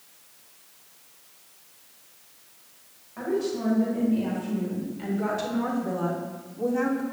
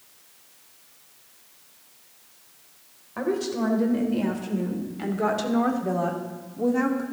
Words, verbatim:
I reached London in the afternoon and got to North Villa without